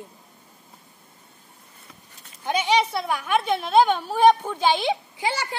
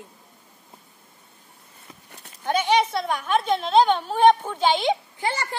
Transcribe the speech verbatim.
अरे ए सरवा हर दिन रे मुंह फूट जाई खेला